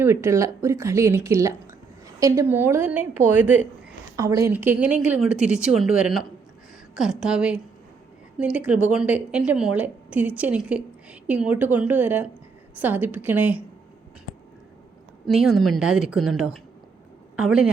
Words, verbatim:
വിട്ടുള്ള ഒരു കളി എനിക്കില്ല. എൻ്റെ മോള് തന്നെ പോയത് അവളെ എനിക്ക് എങ്ങനെയെങ്കിലും ഇങ്ങോട്ട് തിരിച്ചു കൊണ്ടുവരണം. കർത്താവേ, നിൻ്റെ കൃപ കൊണ്ട് എൻ്റെ മോളെ തിരിച്ചെനിക്ക് ഇങ്ങോട്ട് കൊണ്ടുവരാൻ സാധിപ്പിക്കണേ. നീ ഒന്നും മിണ്ടാതിരിക്കുന്നുണ്ടോ? അവളെ